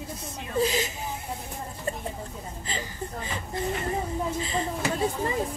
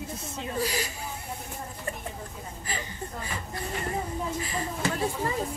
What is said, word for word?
But it's nice.